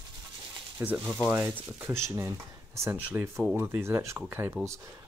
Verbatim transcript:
is it provides a cushioning essentially for all of these electrical cables